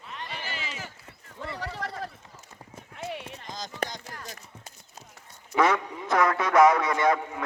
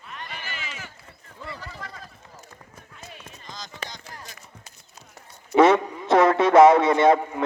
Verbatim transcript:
एक चोरटी धाव घेण्यात